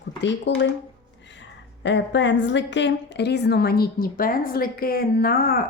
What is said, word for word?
кутикули, пензлики, різноманітні пензлики на